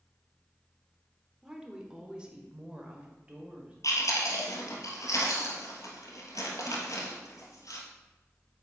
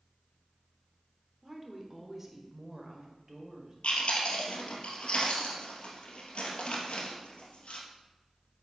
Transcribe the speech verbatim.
Why do we always eat more out of doors?